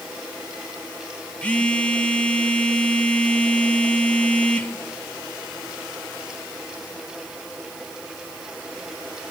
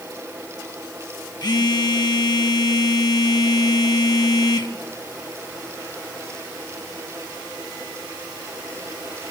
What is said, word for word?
(no speech)